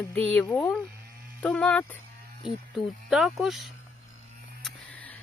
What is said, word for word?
диво томат. І тут також